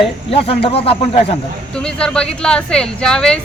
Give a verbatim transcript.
या संदर्भात आपण काय सांगता? तुम्ही जर बघितलं असेल ज्यावेळेस